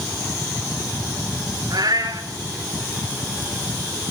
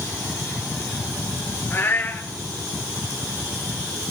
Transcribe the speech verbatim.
Nah.